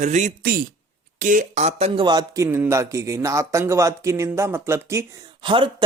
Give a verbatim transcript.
रीति के आतंकवाद की निंदा की गई। ना आतंकवाद की निंदा मतलब कि हर